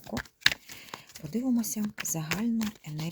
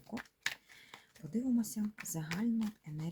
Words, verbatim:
Подивимося загальну енергію